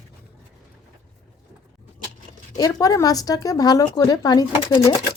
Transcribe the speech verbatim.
এরপরে মাছটাকে ভালো করে পানিতে ফেলে